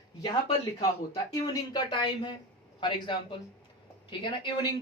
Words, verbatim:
यहाँ पर लिखा होता इवनिंग का टाइम है फॉर एग्जाम्पल, ठीक है ना, इवनिंग